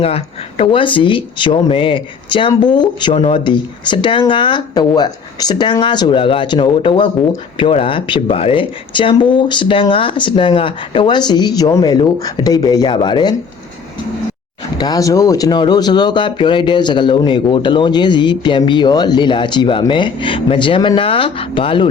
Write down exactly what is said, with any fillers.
တဝက်စီရောမယ်ကျန်ဘူးရောတော့ဒီစတန်ကတဝက်စတန်ကဆိုတာကကျွန်တော်တို့တဝက်ကိုပြောတာဖြစ်ပါတယ်ကျန်ဘူးစတန်ကစတန်ကတဝက်စီရောမယ်လို့အဓိပ္ပာယ်ရပါတယ်ဒါဆိုကျွန်တော်တို့စောစောကပြောလိုက်တဲ့စကားလုံးတွေကိုတစ်လုံးချင်းစီပြန်ပြီးတော့လေ့လာကြည့်ပါမယ်မကြမ်းမနာဘာလို့